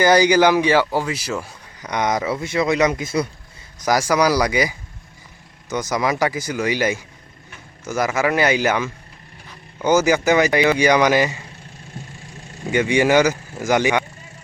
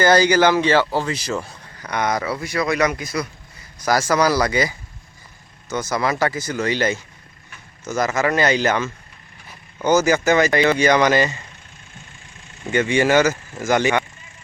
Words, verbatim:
I গেলাম গিয়া অফিসও, আর অফিসও কইলাম কিছু চা সামান লাগে, তো সামানটা কিছু লইলাই, তো যার কারণে আইলাম। ও দেখতে পাই গিয়া মানে গেবিয়নের জালি